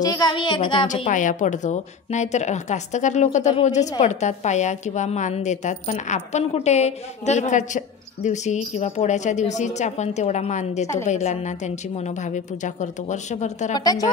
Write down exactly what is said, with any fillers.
किंवा त्यांच्या पाया पडतो. नाहीतर कास्तकार लोक तर रोजच पडतात पाया किंवा मान देतात, पण आपण कुठे एकाच दिवशी किंवा पोळ्याच्या दिवशीच आपण तेवढा मान देतो बैलांना, त्यांची मनोभावे पूजा करतो. वर्षभर तर आपण